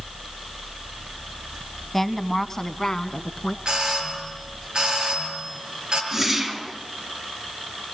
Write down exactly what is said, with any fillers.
Then the marks on the ground at the point